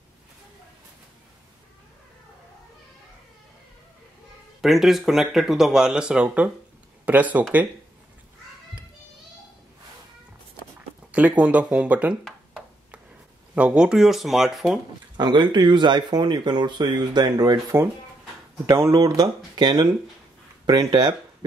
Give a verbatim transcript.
Printer is connected to the wireless router. Press OK. Click on the home button. Now go to your smartphone. I'm going to use iPhone. You can also use the Android phone. Download the Canon Print app.